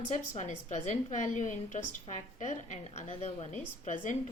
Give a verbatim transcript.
concepts. One is present value interest factor and another one is present